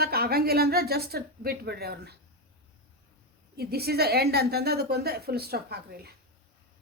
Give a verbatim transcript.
ಆಗಂಗಿಲ್ಲ ಅಂದರೆ ಜಸ್ಟ್ ಬಿಟ್ಬಿಡ್ರಿ ಅವ್ರನ್ನ. ದಿಸ್ ಇಸ್ ದ ಎಂಡ್ ಅಂತಂದ್ರೆ ಅದಕ್ಕೊಂದು ಫುಲ್ ಸ್ಟಾಪ್ ಹಾಕ್ರಿ ಇಲ್ಲ.